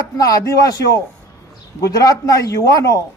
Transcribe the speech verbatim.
ગુજરાતના આદિવાસીઓ, ગુજરાતના યુવાનો